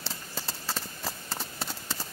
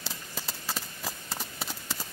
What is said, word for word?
(no speech)